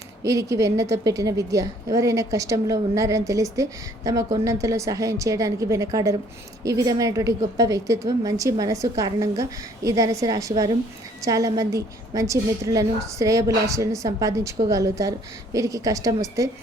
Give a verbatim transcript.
వీరికి వెన్నతో పెట్టిన విద్య. ఎవరైనా కష్టంలో ఉన్నారని తెలిస్తే తమకున్నంతలో సహాయం చేయడానికి వెనకాడరు. ఈ విధమైనటువంటి గొప్ప వ్యక్తిత్వం, మంచి మనసు కారణంగా ఈ ధనుసు రాశి వారు చాలామంది మంచి మిత్రులను, శ్రేయభిలాషులను సంపాదించుకోగలుగుతారు. వీరికి కష్టం వస్తే